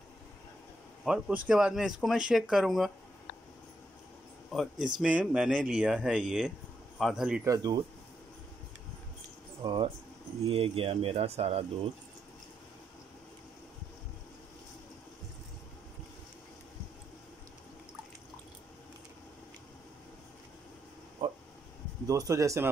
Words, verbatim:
और उसके बाद में इसको मैं शेक करूँगा। और इसमें मैंने लिया है ये आधा लीटर दूध, और ये गया मेरा सारा दूध। और दोस्तों जैसे मैं